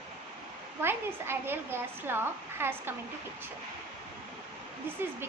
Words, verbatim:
Why this ideal gas law has come into picture? This is